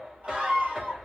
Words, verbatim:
(no speech)